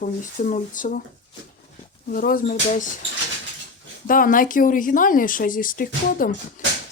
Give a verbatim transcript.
повністю нульцево. Розмір десь... Да, Nike оригінальний ще зі штрих-кодом.